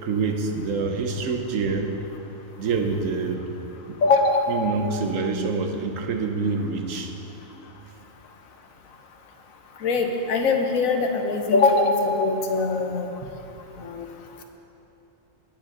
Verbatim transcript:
creates the history there, there with the Minoan civilization was incredibly rich. Great. I have heard amazing things about uh,